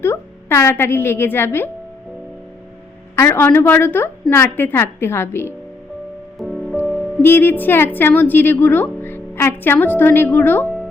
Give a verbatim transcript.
কিন্তু তাড়াতাড়ি লেগে যাবে আর অনবরত নাড়তে থাকতে হবে। দিয়ে দিচ্ছি এক চামচ জিরে গুঁড়ো, এক চামচ ধনে গুঁড়ো,